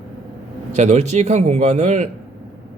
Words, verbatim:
자, 널찍한 공간을